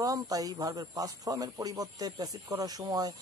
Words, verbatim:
form, তাই ভার্বের past ফর্মের পরিবর্তে প্যাসিভ করার সময়